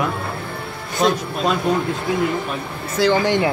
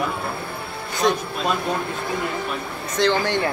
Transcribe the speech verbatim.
See, see what I mean now?